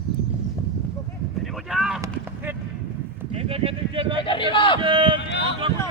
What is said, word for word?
Ini bocah. Hit. Jaga ketinggian lagi.